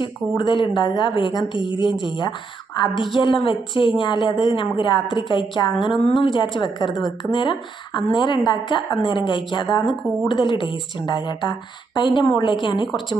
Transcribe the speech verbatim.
കൂടുതലുണ്ടാകുക, വേഗം തീരുകയും ചെയ്യുക. അധികമെല്ലാം വെച്ച് കഴിഞ്ഞാൽ അത് നമുക്ക് രാത്രി കഴിക്കാം അങ്ങനെയൊന്നും വിചാരിച്ച് വെക്കരുത്. വെക്കുന്നേരം അന്നേരം ഉണ്ടാക്കുക, അന്നേരം കഴിക്കുക. അതാണ് കൂടുതൽ ടേസ്റ്റ് ഉണ്ടാകുക കേട്ടോ. അപ്പം അതിൻ്റെ മുകളിലേക്ക് ഞാൻ കുറച്ച്